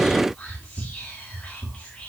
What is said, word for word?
Once you